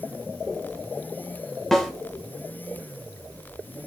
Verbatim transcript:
(no speech)